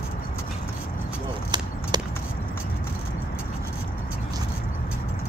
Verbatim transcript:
Whoa.